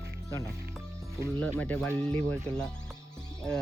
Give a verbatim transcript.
ഇതുണ്ടോ ഫുള്ള് മറ്റേ വള്ളി പോലത്തുള്ള